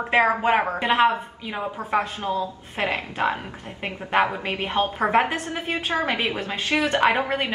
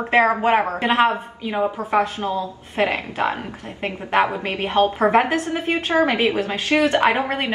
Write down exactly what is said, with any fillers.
there, whatever, gonna have, you know, a professional fitting done, because I think that that would maybe help prevent this in the future. Maybe it was my shoes, I don't really know.